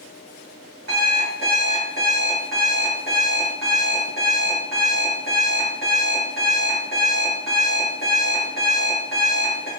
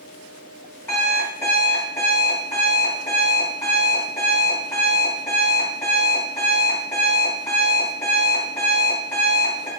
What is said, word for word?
(no speech)